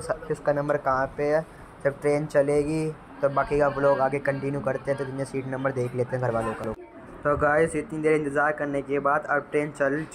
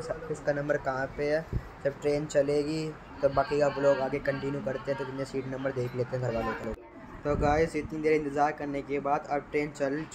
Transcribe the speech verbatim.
उसका नंबर कहाँ पे है। जब ट्रेन चलेगी तो बाकी का व्लॉग आगे कंटिन्यू करते हैं। तो जिन्हें सीट नंबर देख लेते हैं घर वालों का लोग। तो गाइस इतनी देर इंतज़ार करने के बाद अब ट्रेन चल